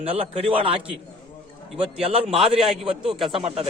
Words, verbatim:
ಕಡಿವಾಣ ಹಾಕಿ ಇವತ್ತು ಎಲ್ಲರೂ ಮಾದರಿಯಾಗಿ ಇವತ್ತು ಕೆಲಸ ಮಾಡ್ತಾ ಇದ್ದಾರೆ.